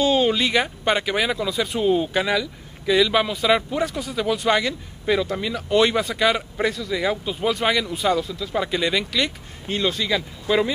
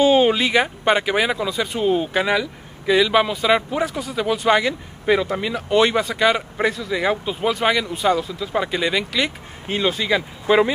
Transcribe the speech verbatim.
liga para que vayan a conocer su canal, que él va a mostrar puras cosas de Volkswagen, pero también hoy va a sacar precios de autos Volkswagen usados, entonces para que le den clic y lo sigan. Pero